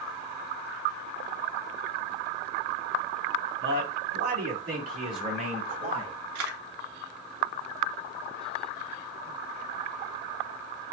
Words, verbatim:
But why do you think he has remained quiet?